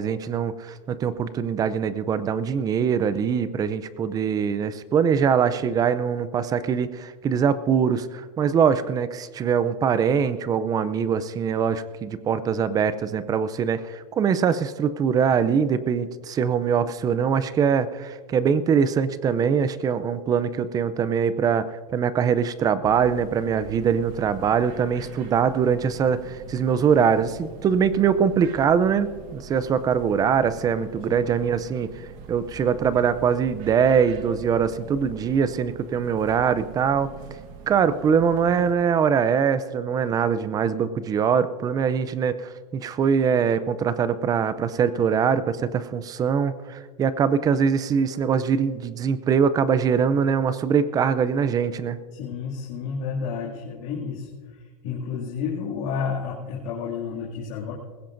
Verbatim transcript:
a gente não, não tem oportunidade, né, de guardar um dinheiro ali para a gente poder, né, se planejar lá, chegar e não, não passar aquele, aqueles apuros. Mas lógico, né, que se tiver algum parente ou algum amigo assim, né, lógico que de portas abertas, né, para você, né, começar a se estruturar ali, independente de ser home office ou não, acho que é, que é bem interessante também. Acho que é um plano que eu tenho também aí para a minha carreira de trabalho, né, para minha vida ali no trabalho, eu também estudar durante essa, esses meus horários. Assim, tudo bem que meio complicado, né? Se a sua carga horária, se é muito grande, a minha, assim, eu chego a trabalhar quase dez, doze horas, assim, todo dia, sendo que eu tenho meu horário e tal. Cara, o problema não é, né, hora extra, não é nada demais, banco de hora. O problema é a gente, né, a gente foi é, contratado para para certo horário, para certa função, e acaba que às vezes esse, esse negócio de, de desemprego acaba gerando, né, uma sobrecarga ali na gente, né? Sim, sim, é verdade, é bem isso. Inclusive, o- a, a- eu estava olhando a notícia agora,